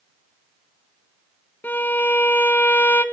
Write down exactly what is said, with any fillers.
(no speech)